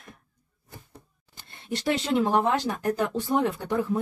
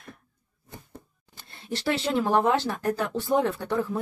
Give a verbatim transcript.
И что еще немаловажно, это условия, в которых мы